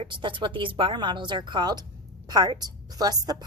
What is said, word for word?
That's what these bar models are called. Part plus the